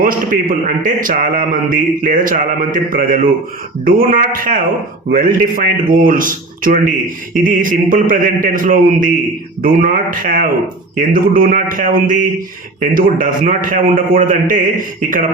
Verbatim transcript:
Most people అంటే చాలా మంది లేదా చాలా మంది ప్రజలు do not have well defined goals. చూడండి, ఇది సింపుల్ ప్రెజెంట్ టెన్స్ లో ఉంది. డూ నాట్ హ్యావ్, ఎందుకు డూ నాట్ హ్యావ్ ఉంది, ఎందుకు డస్ నాట్ హ్యావ్ ఉండకూడదంటే ఇక్కడ